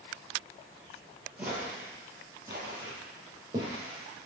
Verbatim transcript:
(no speech)